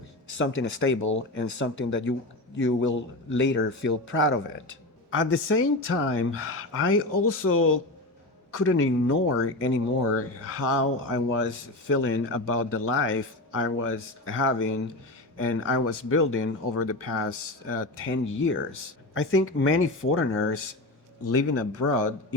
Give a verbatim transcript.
something stable and something that you you will later feel proud of it. At the same time, I also couldn't ignore anymore how I was feeling about the life I was having and I was building over the past uh, ten years. I think many foreigners living abroad